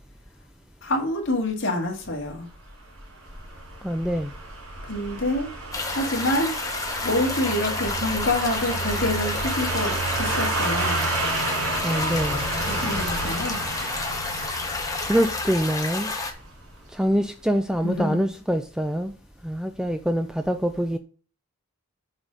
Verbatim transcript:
아무도 울지 않았어요. 아, 네. 근데 하지만 모두 이렇게 건강하고 고개를 숙이고 있었어요. 아, 네. 그럴 수도 있나요? 장례식장에서 아무도 음. 안 올 수가 있어요. 아, 하기야 이거는 바다 거북이